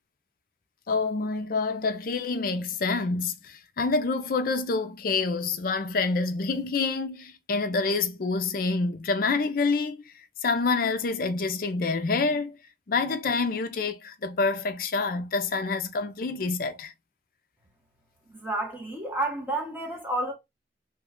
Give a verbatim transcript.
Oh my god, that really makes sense. And the group photos, though chaos. One friend is blinking, another is posing dramatically, someone else is adjusting their hair. By the time you take the perfect shot, the sun has completely set. Exactly, and then there is all